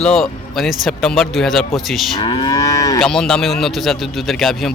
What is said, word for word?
হলো উনিশ সেপ্টেম্বর দুই হাজার পঁচিশ কেমন দামে উন্নত জাতের দুধের গাভী